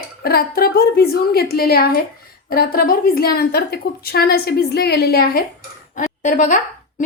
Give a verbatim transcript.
रात्रभर भिजवून घेतलेले आहे. रात्रभर भिजल्यानंतर ते खूप छान असे भिजले गेलेले आहेत. तर बघा